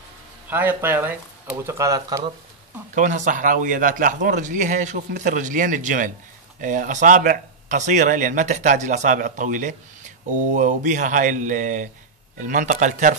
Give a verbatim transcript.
هاي الطيرة ابو تقالات قرب كونها صحراوية ذات تلاحظون رجليها شوف مثل رجلين الجمل، اصابع قصيرة لان ما تحتاج الاصابع الطويلة، وبيها هاي المنطقة الترف